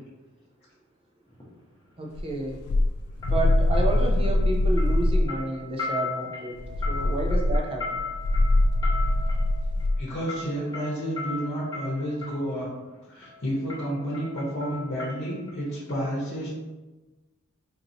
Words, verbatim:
Okay, but I also hear people losing money in the share market. So why does that happen? Because share prices do not always go up. If a company performs badly, its prices